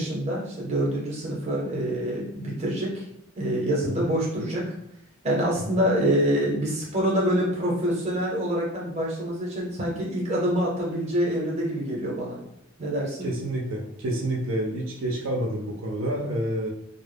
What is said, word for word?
yaşında işte dördüncü sınıfı e, bitirecek. E, yazında boş duracak. Yani aslında e, biz spora da böyle profesyonel olaraktan başlaması için sanki ilk adımı atabileceği evrede gibi geliyor bana. Ne dersin? Kesinlikle. Kesinlikle. Hiç geç kalmadık bu konuda. Ee,